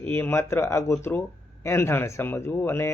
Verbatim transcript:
એ માત્ર આગોતરું એંધાણે સમજવું અને